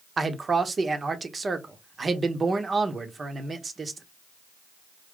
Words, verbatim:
I had crossed the Antarctic Circle. I had been borne onward for an immense distance.